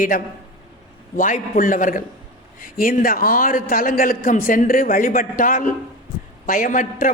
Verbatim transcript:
இடம் வாய்ப்புள்ளவர்கள் இந்த ஆறு தலங்களுக்கும் சென்று வழிபட்டால் பயமற்ற